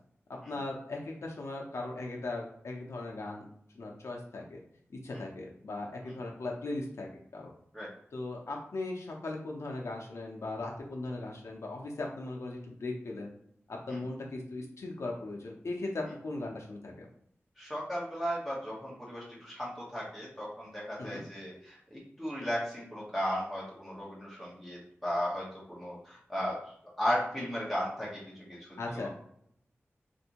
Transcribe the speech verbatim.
আপনার একেকটা সময় কারো একেকটা একেক ধরনের গান শোনার চয়েস থাকে, ইচ্ছা হুম, থাকে বা একেক হুম, ধরনের প্লা প্লেলিস্ট থাকে কারো। রাইট। তো আপনি সকালে কোন ধরনের গান শোনেন বা রাতে কোন ধরনের গান শোনেন বা অফিসে আপনি মনে করেন যে একটু ব্রেক পেলেন, আপনার হুম, মনটাকে একটু স্থির করা প্রয়োজন। এক্ষেত্রে আপনি হুম। কোন গানটা শুনে থাকেন? সকাল বেলায় বা যখন পরিবেশটা একটু শান্ত থাকে, তখন দেখা যায় হুম, যে একটু রিল্যাক্সিং কোনো গান, হয়তো কোনো রবীন্দ্রসঙ্গীত বা হয়তো কোনো আ আর্ট ফিল্মের গান থাকে কিছু, কিছু। আচ্ছা। যেগুলো